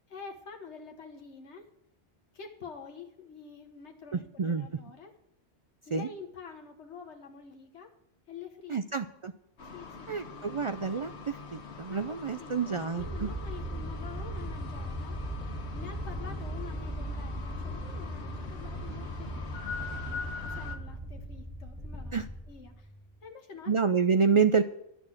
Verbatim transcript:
e fanno delle palline che poi gli mettono nel Mh-mh. congelatore, le Sì. impanano con l'uovo e la mollica e le friggono. Esatto. Sì, sì. Ecco guarda il latte fritto, non l'avevo mai Sì, sì, assaggiato. ma poi non l'avevo mai mangiata. Ne ha parlato una mia collega, dice: "Mamma, il la il latte fritto". Cos'è un latte fritto? Sembra una fesseria. E invece no, è No, mi viene in mente il